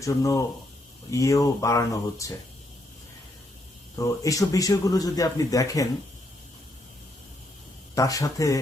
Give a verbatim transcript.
জন্য ইয়েও বাড়ানো হচ্ছে। তো এইসব বিষয়গুলো যদি আপনি দেখেন, তার সাথে